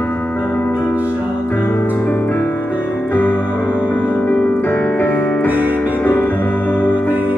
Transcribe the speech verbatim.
(no speech)